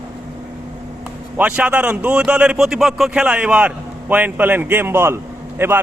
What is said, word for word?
অসাধারণ, দুই দলের প্রতিপক্ষ খেলা। এবার পয়েন্ট পেলেন গেম বল। এবার